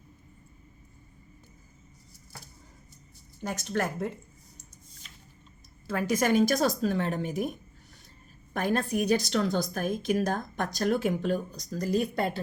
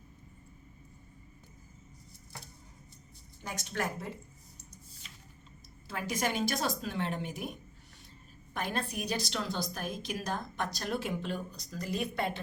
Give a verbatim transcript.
Next black bead twenty seven inches వస్తుంది madam. ఇది పైన సీజెడ్ స్టోన్స్ వస్తాయి, కింద పచ్చలు కెంపులు వస్తుంది. Leaf pattern